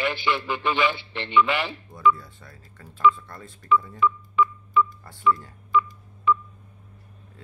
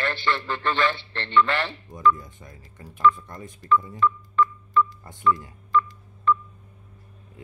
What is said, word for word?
Headset itu guys, Denimang. Luar biasa ini, kencang sekali speakernya, aslinya.